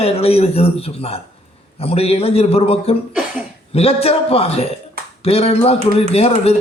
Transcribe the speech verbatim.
நிலை இருக்கிறது சொன்னார். நம்முடைய இளைஞர் பெருமக்கள் மிகச்சிறப்பாக பேரெல்லாம் சொல்லி நேரம்